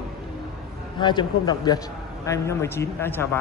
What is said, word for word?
hai chấm không đặc biệt hai nghìn không trăm mười chín đang chào bán